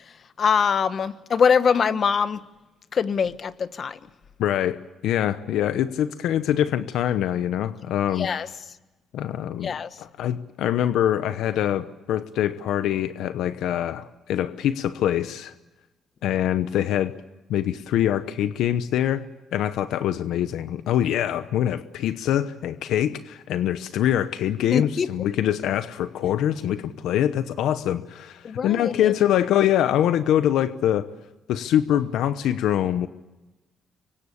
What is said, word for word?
um, and whatever my mom could make at the time. Right. Yeah. Yeah. It's it's ki- it's a different time now, you know. Um, Yes, um, yes. I I remember I had a birthday party at like a at a pizza place, and they had maybe three arcade games there, and I thought that was amazing. Oh yeah, we're gonna have pizza and cake, and there's three arcade games, and we can just ask for quarters and we can play it. That's awesome. And now Right. kids are like, oh yeah, I want to go to like the the super bouncy drome